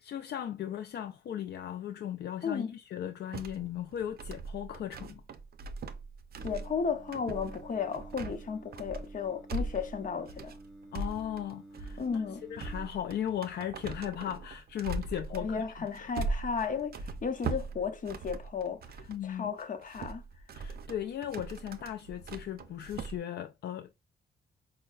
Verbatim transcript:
就像比如说像护理啊，或者这种比较像医学的专业，你们会有解剖课程吗？解剖的话我们不会有，护理上不会有，就医学生吧，我觉得。哦，嗯，其实还好，因为我还是挺害怕这种解剖课程。我也很害怕，因为尤其是活体解剖，嗯、超可怕。对，因为我之前大学其实不是学呃